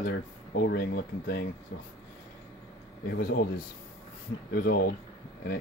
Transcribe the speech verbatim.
Other O-ring looking thing. So it was old as it was old, and it